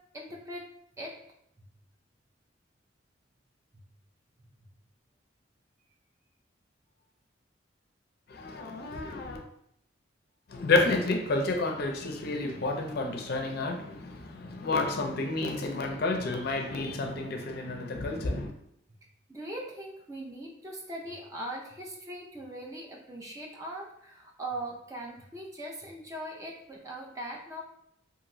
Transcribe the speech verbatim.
interpret it. Definitely, culture context is really important for understanding art. What something means in one culture might mean something different in another culture. Do you think we need to study art history to really appreciate art? Or can't we just enjoy it without that knowledge?